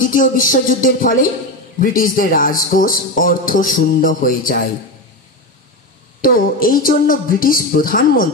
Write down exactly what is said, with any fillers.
দ্বিতীয় বিশ্বযুদ্ধের ফলে ব্রিটিশদের রাজকোষ অর্থশূন্য হয়ে যায়। তো এই জন্য ব্রিটিশ প্রধানমন্ত্রী